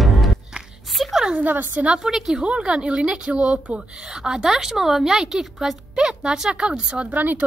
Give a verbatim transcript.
Siguran sam da vas se napao neki huligan ili neki lopov, a danas ćemo vam ja i Kik pokazati pet načina kako da se odbranite